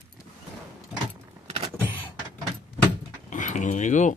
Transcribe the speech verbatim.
There we go.